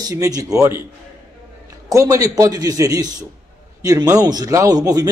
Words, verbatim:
esse Medigore? Como ele pode dizer isso? Irmãos, lá o movimento